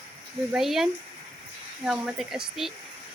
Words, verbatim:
ببين يوم ما تكشتي